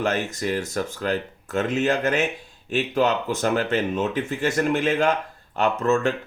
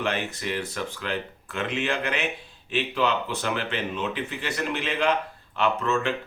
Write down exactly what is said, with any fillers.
Like share subscribe कर लिया करें। एक तो आपको समय पे नोटिफिकेशन मिलेगा, आप प्रोडक्ट